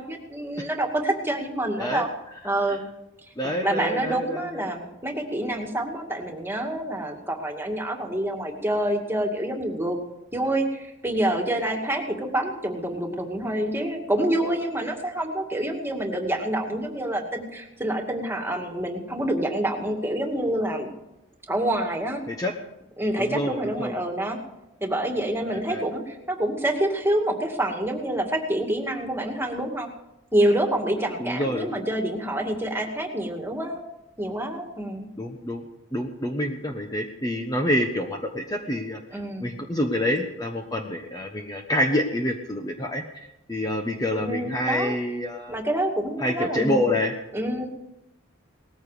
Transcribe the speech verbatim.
Biết nó đâu có thích chơi với mình nữa đâu. Đấy. Ừ, Đấy, mà bạn đấy, nói đấy, đúng á đấy. là mấy cái kỹ năng sống á, tại mình nhớ là còn hồi nhỏ nhỏ còn đi ra ngoài chơi, chơi, kiểu, giống như rượt vui. Bây giờ chơi iPad thì cứ bấm trùng đùng, đùng, đùng thôi chứ cũng vui nhưng mà nó sẽ hông có, kiểu, giống như mình được vận động giống như là tinh xin lỗi, tinh thần ờm, mình hông có được vận động, kiểu, giống như là ở ngoài á. Thể chất. Ừm, thể Đúng chất, đúng rồi, rồi, đúng đúng rồi, rồi. ừ, đó. Thì bởi vậy nên mình thấy Đấy. cũng nó cũng sẽ thiếu thiếu một cái phần giống như là phát triển kỹ năng của bản thân, đúng hông? Nhiều đứa còn bị trầm Đúng cảm nếu rồi. mà chơi điện thoại hay chơi iPad nhiều nữa quá, nhiều quá, ừm. Đúng, đúng, đúng, đúng, mình cũng cảm thấy thế. Thì nói về, kiểu, hoạt động thể chất thì, ờ, mình Ừm. cũng dùng cái đấy là một phần để, ờ, mình, ờ, cai nghiện cái việc sử dụng điện thoại ấy. Thì, ờ, bình thường là mình Ừm, hay, đó, ơ, mà cái đó cũng hay, cái đó kiểu, là chạy bộ này. ừm.